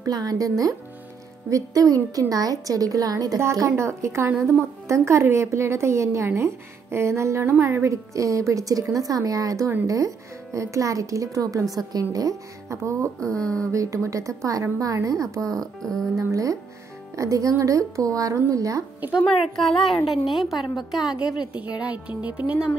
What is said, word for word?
പ്ലാന്റിൽ നിന്ന് വിത്ത് വീണിട്ടുണ്ടായ ചെടികളാണ് ഇതാ കണ്ടോ. ഈ കാണുന്നത് മൊത്തം കറിവേപ്പിലയുടെ തൈ തന്നെയാണ്. നല്ലോണം മഴ പിടി പിടിച്ചിരിക്കുന്ന സമയമായതുകൊണ്ട് ക്ലാരിറ്റിയിൽ പ്രോബ്ലംസ് ഒക്കെ ഉണ്ട്. അപ്പോൾ വീട്ടുമുറ്റത്തെ പറമ്പാണ്. അപ്പോൾ നമ്മൾ അധികം അങ്ങോട്ട് പോവാറൊന്നുമില്ല. ഇപ്പോൾ മഴക്കാലം ആയതുകൊണ്ട് തന്നെ പറമ്പൊക്കെ ആകെ വൃത്തികേടായിട്ടുണ്ട്. പിന്നെ നമ്മൾ